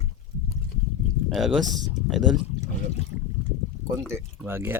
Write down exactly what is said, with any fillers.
Ay Agos, idol. Konti. Bagya.